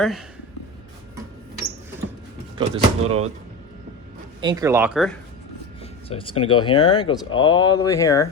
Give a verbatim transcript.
Got this little anchor locker. So it's gonna go here, it goes all the way here.